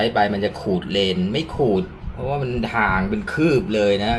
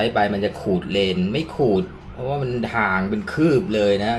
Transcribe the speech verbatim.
ไปมันจะขูดเลนไม่ขูดเพราะว่ามันห่างเป็นคืบเลยนะ